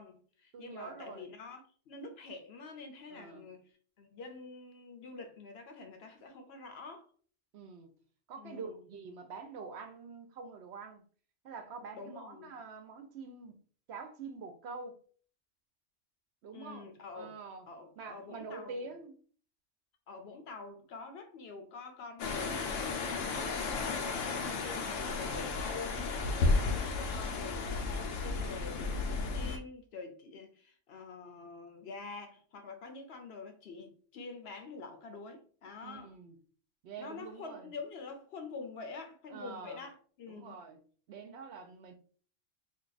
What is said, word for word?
Tôi Nhưng nhớ mà tại vì rồi. nó nó núp hẻm á, nên thế là Ừ. dân du lịch người ta có thể người ta sẽ không có rõ. Ừ. Có cái đường Ừ, gì mà bán đồ ăn không là đồ ăn, thế là có bán cái đúng món rồi. à, món chim, cháo chim bồ câu, Ừ, đúng không? Ờ, ở ở ở mà mà Vũng nổi Tàu tiếng. ở Vũng Tàu có rất nhiều có con đường chim mà nó cũng đẹp luôn á, những cái con đường mà có chim rồi chim rồi chị- ờ, gà, hoặc là có những con đường nó chỉ chuyên bán lẩu cá đuối Ừ. đó. Ghê, nó đúng nó đúng khuôn rồi. giống như nó khuôn vùng vậy á, khoanh vùng vậy Ờ, đó. Ừ. đúng rồi. Đến đó là mình